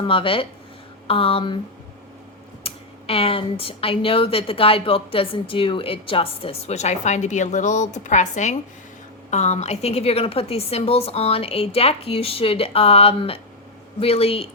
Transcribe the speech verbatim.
some of it. Um, and I know that the guidebook doesn't do it justice, which I find to be a little depressing. Um, I think if you're going to put these symbols on a deck, you should um, really